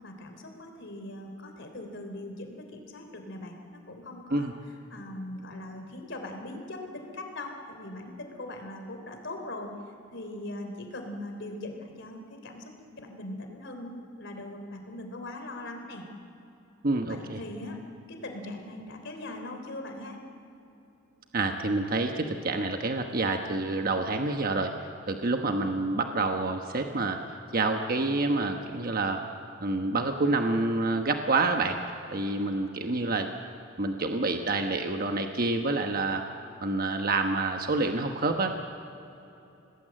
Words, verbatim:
Mà cảm xúc á thì, ờ, có thể từ từ điều chỉnh và kiểm soát được nè bạn, nó cũng không có, Ừm. ờm, gọi là, khiến cho bạn biến chất tính cách đâu, tại vì bản tính của bạn là vốn đã tốt rồi. Thì, ờ, chỉ cần, ờ, điều chỉnh lại cho cái cảm xúc giúp cho bạn bình tĩnh hơn là được, bạn cũng đừng có quá lo lắng nè. Ừm, ô Vậy kê. thì á, cái tình trạng này đã kéo dài lâu chưa bạn ha? À, thì mình thấy cái tình trạng này là kéo ra dài từ đầu tháng tới giờ rồi, từ cái lúc mà mình bắt đầu sếp mà giao cái mà, kiểu như là, ừm, báo cáo cuối năm, ơ, gấp quá á bạn. Tại vì mình, kiểu như là, mình chuẩn bị tài liệu đồ này kia với lại là mình, à, làm mà số liệu nó hông khớp á.